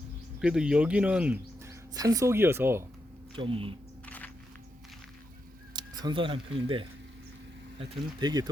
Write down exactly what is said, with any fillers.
그래도 여기는 산속이어서 좀 선선한 편인데 하여튼 되게 더